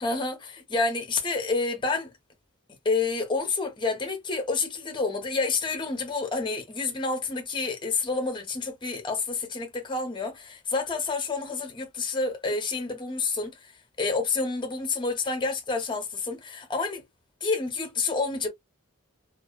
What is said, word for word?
Hı hı. Yani işte e, ben e, onu sor ya, demek ki o şekilde de olmadı. Ya işte öyle olunca bu hani yüz bin altındaki e, sıralamalar için çok bir aslında seçenekte kalmıyor. Zaten sen şu an hazır yurt dışı e, şeyinde bulmuşsun. E, opsiyonunu da bulmuşsun. O açıdan gerçekten şanslısın. Ama hani diyelim ki yurt dışı olmayacak.